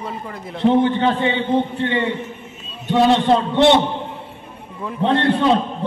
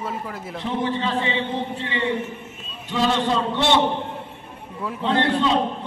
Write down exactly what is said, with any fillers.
সবুজ গাছের বুক চিরে জোরালো শট গোল গোল